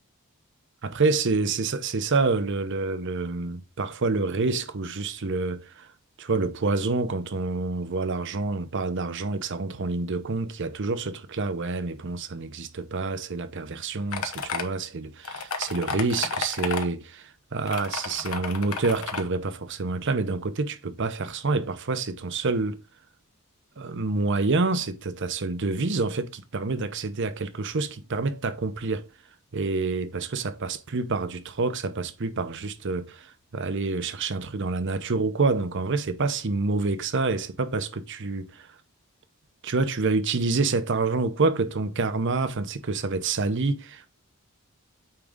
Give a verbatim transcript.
Après, c'est c'est ça, c'est ça euh, le, le, le- parfois le risque ou juste le, tu vois, le poison quand on voit l'argent, on parle d'argent et que ça rentre en ligne de compte, il y a toujours ce truc-là, ouais, mais bon, ça n'existe pas, c'est la perversion, c'est, tu vois, c'est le, c'est le risque, c'est ah, c'est c'est un moteur qui devrait pas forcément être là, mais d'un côté, tu peux pas faire sans et parfois c'est ton seul euh, moyen, c'est ta, ta seule devise en fait qui te permet d'accéder à quelque chose qui te permet de t'accomplir. Et parce que ça passe plus par du troc, ça passe plus par juste euh, aller chercher un truc dans la nature ou quoi. Donc en vrai, c'est pas si mauvais que ça et c'est pas parce que tu tu vois, tu vas utiliser cet argent ou quoi que ton karma, enfin tu sais que ça va être sali.